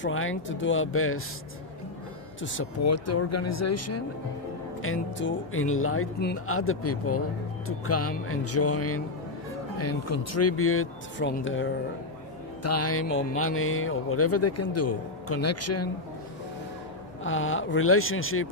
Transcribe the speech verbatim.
trying to do our best to support the organization and to enlighten other people to come and join and contribute from their time or money or whatever they can do, connection, uh, relationship